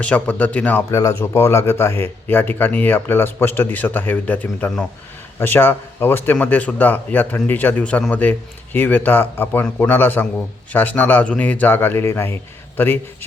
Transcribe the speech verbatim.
अशा पद्धतीनं आपल्याला झोपावं लागत आहे। या ठिकाणी हे आपल्याला स्पष्ट दिसत आहे विद्यार्थी मित्रांनो। अशा अवस्थेमध्ये सुद्धा या थंडीच्या दिवसांमध्ये ही व्यथा आपण कोणाला सांगू, शासनाला अजूनही जाग आलेली नाही। तरी